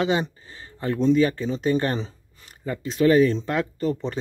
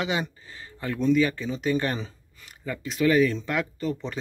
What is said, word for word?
hagan algún día que no tengan la pistola de impacto por